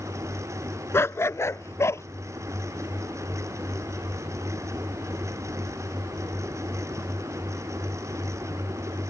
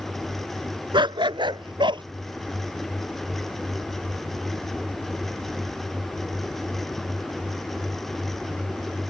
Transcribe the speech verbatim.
(no speech)